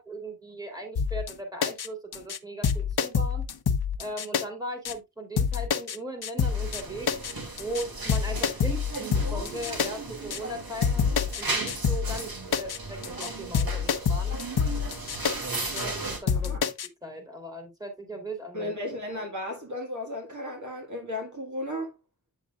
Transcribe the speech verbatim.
irgendwie eingesperrt oder beeinflusst oder das negativ zubauen. Ähm, und dann war ich halt von dem Zeitpunkt nur in Ländern unterwegs, wo man einfach hinfliegen konnte, ja, zu Corona-Zeiten, und nicht so ganz äh, schrecklich auf Thema unterwegs waren. Und dann wirklich die Zeit, aber das hört sich ja wild an. Und in welchen Ländern warst du dann so außer Kanada während Corona?